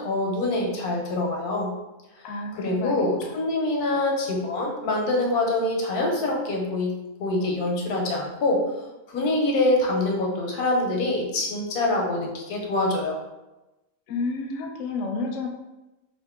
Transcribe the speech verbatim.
더 눈에 잘 들어가요. 아, 그래 그리고 봐야겠다. 손님이나 직원, 만드는 과정이 자연스럽게 보이, 보이게 연출하지 않고 분위기를 담는 것도 사람들이 진짜라고 느끼게 도와줘요. 음, 하긴 어느 정도